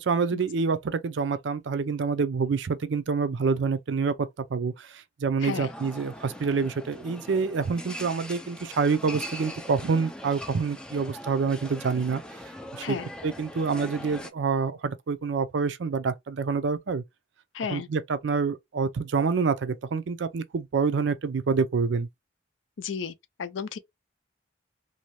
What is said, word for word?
So আমরা যদি এই অর্থটাকে জমাতাম তাহলে কিন্তু আমাদের ভবিষ্যতে কিন্তু আমরা ভালো ধরনের একটা নিরাপত্তা পাবো। যেমন এই যে হ্যাঁ, আপনি যে হসপিটালের বিষয়টা, এই যে এখন কিন্তু আমাদের কিন্তু শারীরিক অবস্থা কিন্তু কখন কার কখন কি অবস্থা হবে আমরা কিন্তু জানি না। তো হ্যাঁ, সেক্ষেত্রে কিন্তু আমরা যদি অ হঠাৎ করে কোনো অপারেশন বা ডাক্তার দেখানো দরকার, তখন হ্যাঁ, যদি একটা আপনার অর্থ জমানো না থাকে তখন কিন্তু আপনি খুব বড় ধরনের একটা বিপদে পড়বেন। জি, একদম ঠিক